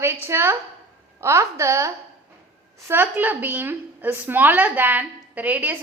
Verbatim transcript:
curvature of the circular beam is smaller than the radius